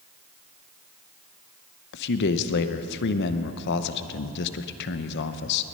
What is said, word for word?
A few days later, three men were closeted in the district attorney's office.